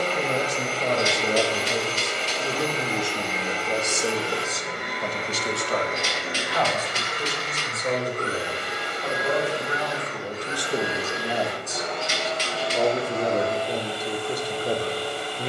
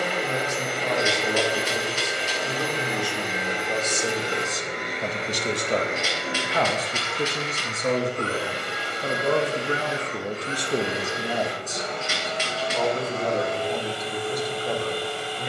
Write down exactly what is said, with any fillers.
Symbols of the Crystal Star. House with cushions and soles below, and above the ground floor two stories and attics, all with the letter pointed to a crystal cover.